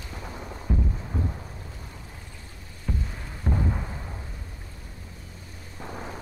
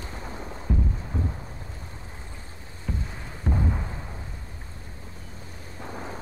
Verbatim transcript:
(no speech)